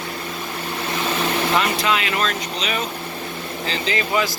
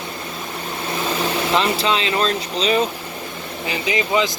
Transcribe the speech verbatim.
I'm tying orange blue, and Dave was